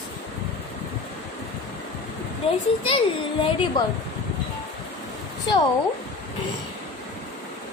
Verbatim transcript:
This is the ladybug. So